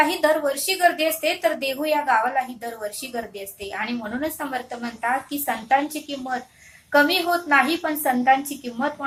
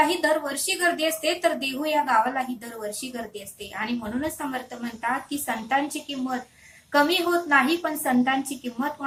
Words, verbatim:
ही दरवर्षी गर्दी असते, तर देहू या गावालाही दरवर्षी गर्दी असते. आणि म्हणूनच समर्थ म्हणतात की संतांची किंमत कमी होत नाही, पण संतांची किंमत